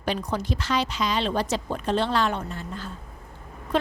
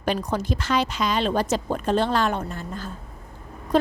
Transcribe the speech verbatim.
เป็นคนที่พ่ายแพ้หรือว่าเจ็บปวดกับเรื่องราวเหล่านั้นนะคะ